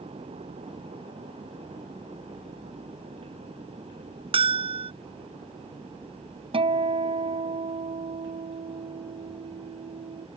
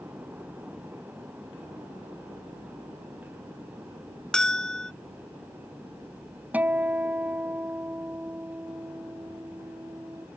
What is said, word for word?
(no speech)